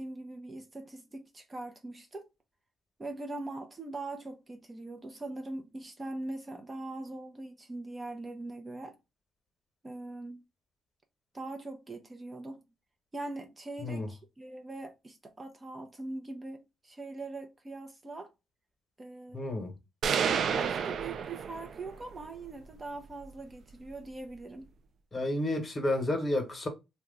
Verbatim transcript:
Dediğim gibi bir istatistik çıkartmıştım ve gram altın daha çok getiriyordu. Sanırım işlenmesi daha az olduğu için diğerlerine göre e, daha çok getiriyordu. Yani çeyrek Hmm. e, ve işte at altın gibi şeylere kıyasla e, Hmm. başta büyük bir farkı yok ama yine de daha fazla getiriyor diyebilirim. Ya yine hepsi benzer. Ya kısa